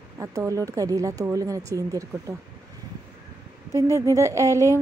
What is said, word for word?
ആ തോലിലോട്ട് കരിയില്ല, തോലിങ്ങനെ ചീന്തിയെടുക്കും കേട്ടോ. പിന്നെ ഇതിൻ്റെ ഇലയും